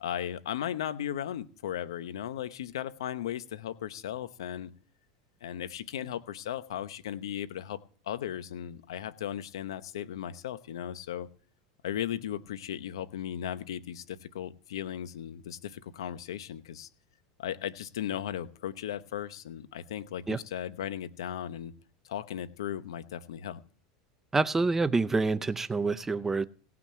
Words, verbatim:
I I might not be around forever, you know? Like, she's gotta find ways to help herself, and and if she can't help herself, how is she gonna be able to help others? And I have to understand that statement myself, you know? So I really do appreciate you helping me navigate these difficult feelings and this difficult conversation because I, I just didn't know how to approach it at first. And I think, like you Yeah. said, writing it down and talking it through might definitely help. Absolutely, yeah, being very intentional with your word